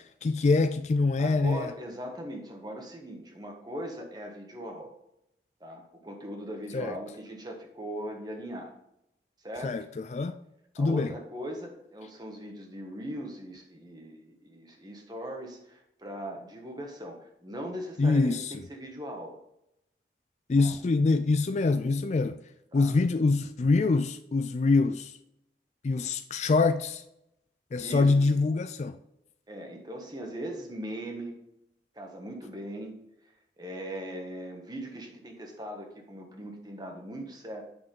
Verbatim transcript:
O que que é, o que que não é, Agora, né? exatamente. Agora é o seguinte, uma coisa é a videoaula, tá? O conteúdo da videoaula Certo, que a gente já ficou ali alinhado, certo? certo, aham. A Tudo outra bem. coisa é- são os vídeos de Reels e, e- e- e Stories para divulgação. Não necessariamente tem que Isso, ser videoaula, tá? isso, isso mesmo, isso mesmo. Os Tá? vídeos, os Reels, os Reels e os Shorts é só de Isso. divulgação. É, então, assim, às vezes meme casa muito bem. É, um vídeo que a gente tem testado aqui com meu primo que tem dado muito certo.